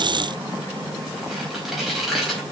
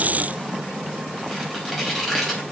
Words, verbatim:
(no speech)